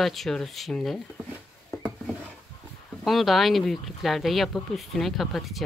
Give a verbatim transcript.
açıyoruz şimdi. Onu da aynı büyüklüklerde yapıp üstüne kapatacağız.